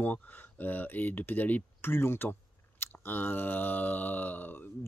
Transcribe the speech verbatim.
loin euh, et de pédaler plus longtemps. Euh,